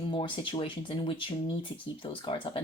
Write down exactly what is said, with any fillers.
more situations in which you need to keep those guards up. And